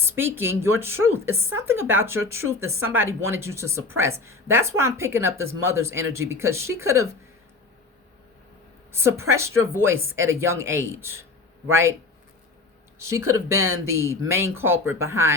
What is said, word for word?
speaking your truth. It's something about your truth that somebody wanted you to suppress. That's why I'm picking up this mother's energy, because she could have suppressed your voice at a young age, right? She could have been the main culprit behind